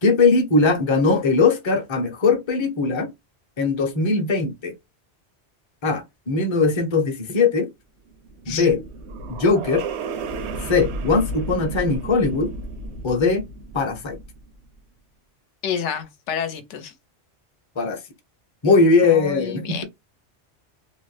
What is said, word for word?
¿Qué película ganó el Oscar a Mejor Película en dos mil veinte? A. mil novecientos diecisiete. B. Joker. C. Once Upon a Time in Hollywood. O D. Parasite. Esa, Parásitos. Parasite. Muy Muy bien. bien.